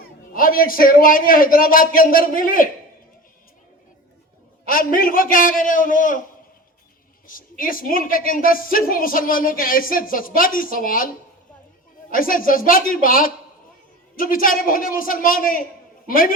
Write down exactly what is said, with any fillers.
अब एक शेरवानी हैदराबाद के अंदर मिली, अब मिल को क्या करें उन्होंने, इस मुल्क के अंदर सिर्फ मुसलमानों के ऐसे जज्बाती सवाल, ऐसे जज्बाती बात, जो बेचारे भोले मुसलमान हैं, मैं भी